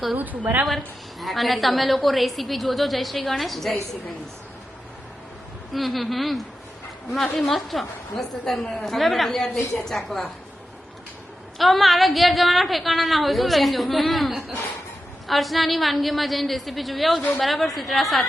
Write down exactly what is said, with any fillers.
કરું છું બરાબર. અને તમે લોકો રેસીપી જોજો. જય શ્રી ગણેશ. જય શ્રી ગણેશ. હમ હમ હમ માસી મસ્ત મસ્ત. ચાકવા મારે ઘેર જવાના ઠેકાણા ના હોય શું લઈ જવું. અર્ચનાની વાનગીમાં જઈને રેસીપી જોઈ આવજો બરાબર. સીતરા સાથે